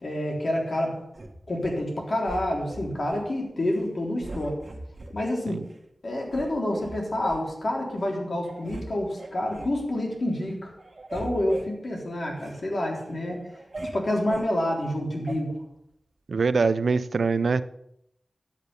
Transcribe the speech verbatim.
é, que era cara competente pra caralho, assim, cara que teve todo o histórico. Mas assim, é, querendo ou não, você pensar, ah, os caras que vai julgar os políticos, os caras que os políticos indicam. Então eu fico pensando, ah, cara, sei lá, isso né? Tipo aquelas marmeladas em jogo de bingo. Verdade, meio estranho, né?